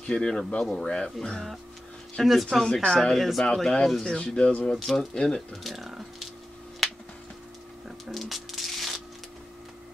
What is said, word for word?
kid in her bubble wrap. Yeah. She and this gets foam as excited pad is about really that cool as too. She does what's in it. Yeah. That's funny.